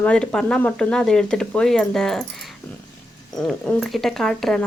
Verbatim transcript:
மாதிரி பண்ணால் மட்டும்தான் அதை எடுத்துகிட்டு போய் அந்த உங்ககிட்ட காட்டுறேன்.